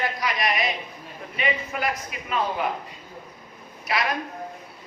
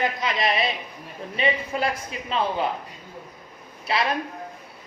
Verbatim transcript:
रखा जाए तो नेट फ्लक्स कितना होगा, कारण